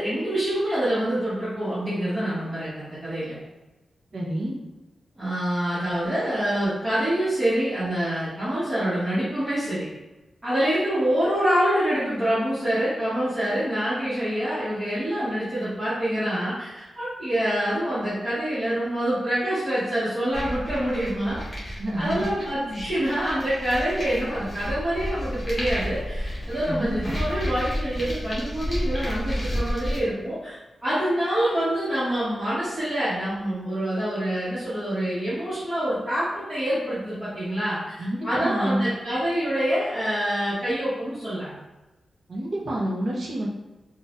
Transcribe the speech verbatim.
ரெண்டு விஷயமுமே அதுல வந்து தொட்டிருக்கும் அப்படிங்கிறத நான் நம்புறேங்க அந்த கதையில. சரி. ஆ அதாவது அஹ், கதையும் சரி, அந்த கமல் சாரோட நடிப்புமே சரி. அதுல இருக்கிற ஒரு ஒரு ஆளோட நடிப்பு பிரபு சாரு, கமல் சாரு, நாகேஷ் ஐயா இவங்க எல்லாம் நடிச்சத பார்த்தீங்கன்னா, அப்படியே அதுவும் அந்த கதையில ரொம்ப அதுவும் பிரகாஷ் ராஜ் சார் சொல்லாம விட்டுற முடியுமா? அதெல்லாம் பார்த்தீங்கன்னா, அந்த கதையில என்னமோ அந்த கதை மாரியே நமக்கு தெரியாது. ஏதோ நம்ம நிஜமாவே வாழ்க்கையில எது பண்ணும்போதே இதெல்லாம் நடந்துட்டு இருக்கிற மாதிரியே இருக்கும். அதனால வந்து நம்ம மனசுல நம்ம ஒரு அதான் ஒரு என்ன சொல்றது, ஒரு எமோஷனலா ஒரு தாக்கத்த ஏற்படுத்துது பார்த்தீங்களா? அதான் கண்டிப்பாங்க. அந்த கதையுடைய அ கையொப்பம்னு சொல்லலாம். கண்டிப்பா. அந்த உணர்ச்சி வந்து